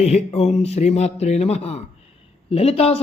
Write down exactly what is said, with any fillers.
ఓం శ్రీమాత్రే నమః. లలితా